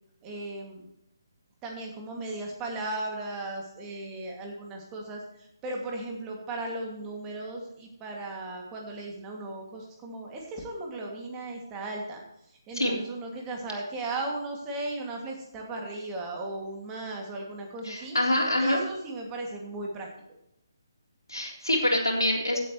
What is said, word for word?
eh, también como medias palabras, eh, algunas cosas, pero por ejemplo, para los números y para cuando le dicen a uno cosas como, es que su hemoglobina está alta, entonces Sí. uno que ya sabe que a uno sé y una flechita para arriba o un más o alguna cosa así, Ajá, ajá. eso sí me parece muy práctico. Sí, pero también es